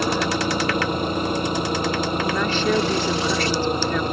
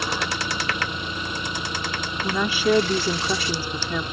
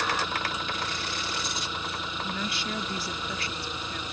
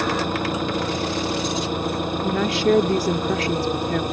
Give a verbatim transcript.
When I shared these impressions with him,